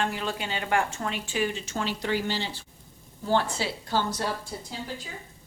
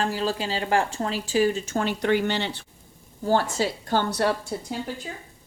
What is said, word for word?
You're looking at about twenty-two to twenty-three minutes once it comes up to temperature.